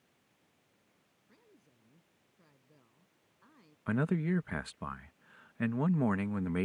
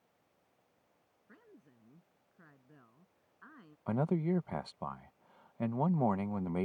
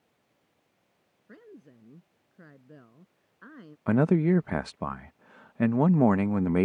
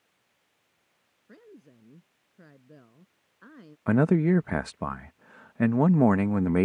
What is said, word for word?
Another year passed by, and one morning when the maid